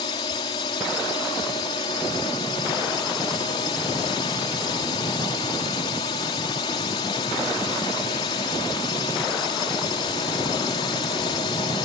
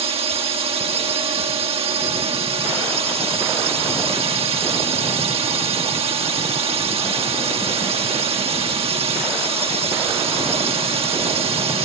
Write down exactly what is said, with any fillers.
(no speech)